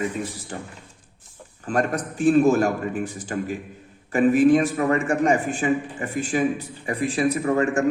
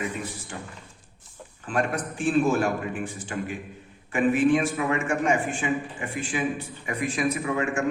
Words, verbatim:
Operating system. हमारे पास तीन गोल है ऑपरेटिंग सिस्टम के, कन्वीनियंस प्रोवाइड करना, एफिशिएंट एफिशिएंट एफिशिएंसी प्रोवाइड करना